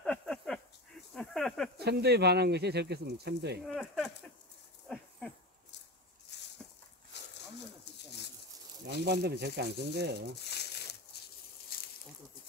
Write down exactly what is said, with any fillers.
첨도에 반한 것이 저렇게 쓰는 첨도에. 양반들은 절대 안 쓴대요.